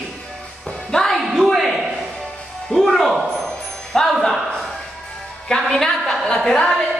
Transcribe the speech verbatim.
Dai, due, uno, pausa. Camminata laterale